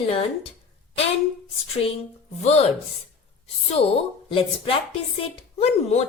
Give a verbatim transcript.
learnt N string words. So let's practice it one more